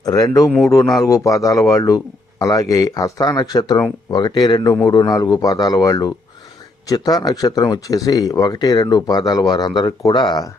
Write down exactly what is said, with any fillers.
రెండు మూడు నాలుగు పాదాల వాళ్ళు, అలాగే హస్త నక్షత్రం ఒకటి రెండు మూడు నాలుగు పాదాల వాళ్ళు, చిత్తా నక్షత్రం వచ్చేసి ఒకటి రెండు పాదాల వారందరికీ కూడా